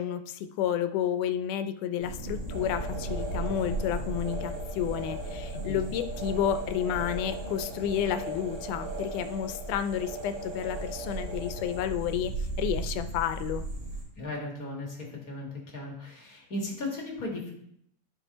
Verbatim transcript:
uno psicologo o il medico della struttura facilita molto la comunicazione. L'obiettivo rimane costruire la fiducia, perché mostrando rispetto per la persona e per i suoi valori riesce a farlo. Hai ragione, sì, effettivamente è chiaro. In situazioni poi dif